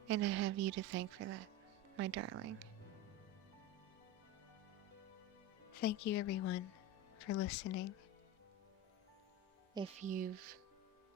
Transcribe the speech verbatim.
And I have you to thank for that, my darling. Thank you everyone for listening. If you've